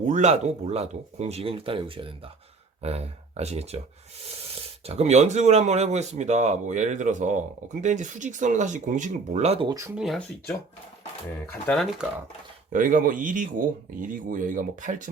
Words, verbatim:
몰라도 몰라도 공식은 일단 외우셔야 된다. 예, 아시겠죠? 자, 그럼 연습을 한번 해보겠습니다. 뭐 예를 들어서 근데 이제 수직선은 사실 공식을 몰라도 충분히 할 수 있죠. 예, 간단하니까. 여기가 뭐 일이고 일이고 여기가 뭐 팔 점